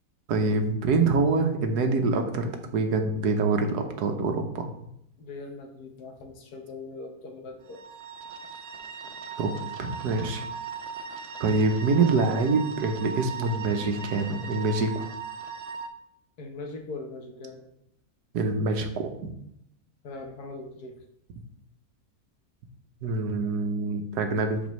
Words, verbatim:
طيب مين هو النادي الأكثر تتويجا بدوري الأبطال أوروبا؟ ريال مدريد مع خمستاشر دوري أبطال لغاية دلوقتي. طب ماشي. طيب مين اللاعب اللي اسمه الماجيكانو الماجيكو؟ الماجيكو ولا الماجيكانو؟ الماجيكو. آه، محمد أبو تريكة. مم، أجنبي.